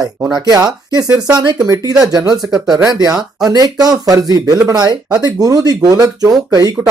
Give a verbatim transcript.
है। उन्होंने कहा कि सिरसा ने कमेटी का जनरल सकत्तर रहंदियां अनेकां फर्जी बिल बनाए और गुरु की गोलक चों कई